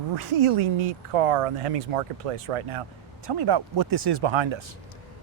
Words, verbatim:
Really neat car on the Hemmings Marketplace right now. Tell me about what this is behind us.